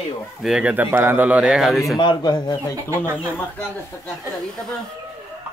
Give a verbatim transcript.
Dice que está parando la oreja, dice. Marcos, esa aceituna, venía más cara esta cascarita, pero...